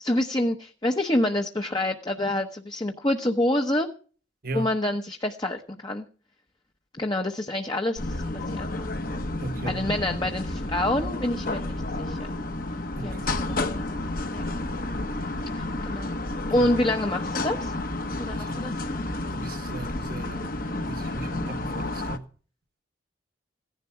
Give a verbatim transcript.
So bisschen ich weiß nicht, wie man das beschreibt, aber halt so bisschen 'ne kurze Hose, wo Ja. man dann sich festhalten kann. Genau, das ist eigentlich alles, was ich anhabe. Bei Okay. den Männern. Bei den Frauen bin ich mir nicht sicher. Die haben sicher noch Genau. Und wie lange machst du das? Oder hast du das? Bis, äh, bis, äh, bis ich mich beantwortet habe.